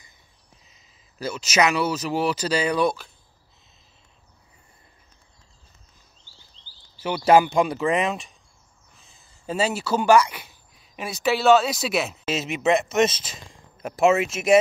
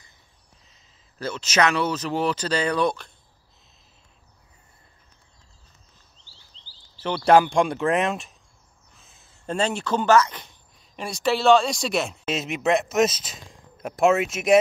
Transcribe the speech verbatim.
Little channels of water there, look. It's all damp on the ground. And then you come back and it's day like this again. Here's my breakfast, a porridge again.